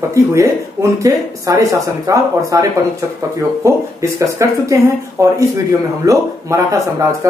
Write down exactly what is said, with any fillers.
पति हुए उनके सारे शासनकाल और सारे प्रमुख छत्रपतियों को डिस्कस कर चुके हैं और इस वीडियो में हम लोग मराठा साम्राज्य का